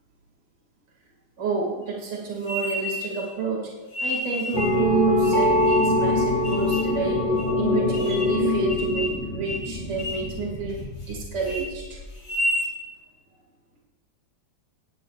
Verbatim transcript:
Oh, that's such a more realistic approach. I tend to, to set these massive goals that I inevitably fail to meet, which then makes me feel discouraged.